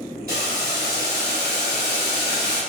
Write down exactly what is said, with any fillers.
(no speech)